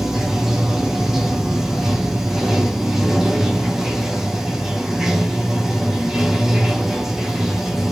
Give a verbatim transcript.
(no speech)